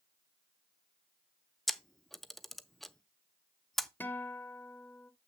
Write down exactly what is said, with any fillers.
(no speech)